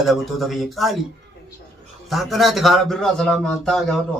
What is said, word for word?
هذا بتوضع في قالي تاكنا تخارب بالراس سلام أنت قالوا